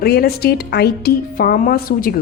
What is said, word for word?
real estate, I T, pharma സൂചികകൾ